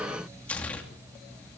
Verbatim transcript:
(no speech)